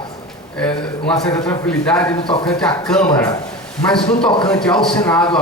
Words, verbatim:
é, uma certa tranquilidade no tocante à Câmara, mas no tocante ao Senado,